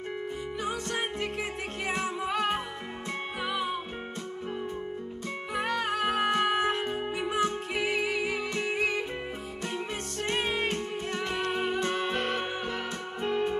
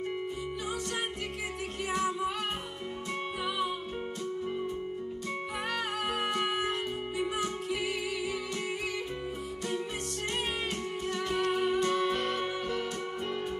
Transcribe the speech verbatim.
Non senti che ti chiamo? No. Ah, mi manchi, mi segna.